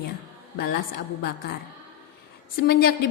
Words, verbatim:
Balas Abu Bakar. Semenjak di